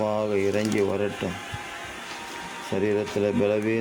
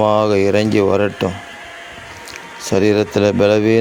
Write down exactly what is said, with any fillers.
இறங்கி வரட்டும். சரீரத்தில் பலவீன